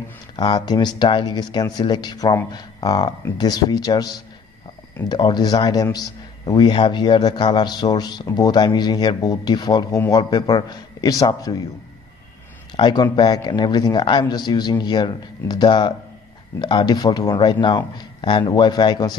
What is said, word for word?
uh, theme style. You guys can select from uh, these features or these items. We have here the color source, both I'm using here, both default, home wallpaper. It's up to you. Icon pack and everything, I'm just using here the uh, default one right now, and Wi-Fi icons